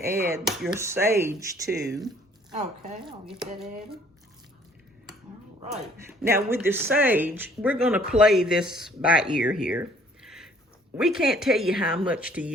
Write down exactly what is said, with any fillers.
Add your sage too. Okay, I'll get that added. All right. Now with the sage, we're going to play this by ear here. We can't tell you how much to use.